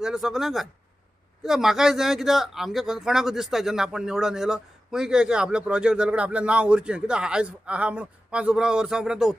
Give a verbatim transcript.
जाल्यार सगळ्यांक कित्याक म्हाकाय जाय कित्याक आमगे कोणाकूय दिसता जेन्ना आपण निवडून येयलो खंय आपले प्रोजेक्ट जाले कडेन आपलें नांव उरचें कित्याक आयज आहा म्हणून पांच उपरांत वर्सां उपरांत तो